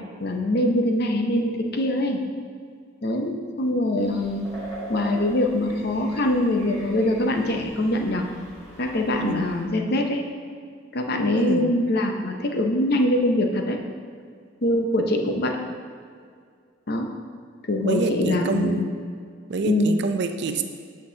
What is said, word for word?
là nó nên như thế này hay nên thế kia ấy. Đấy, xong rồi uh, ngoài cái việc mà khó khăn về việc bây giờ các bạn trẻ công nhận nhỉ, các cái bạn uh, Gen Z ấy, các bạn ấy làm mà thích ứng nhanh với công việc thật đấy, như của chị cũng vậy đó. Từ bởi vì chị làm bởi vì chị công việc chị